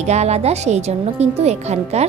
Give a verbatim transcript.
জায়গা আলাদা, সেই জন্য কিন্তু এখানকার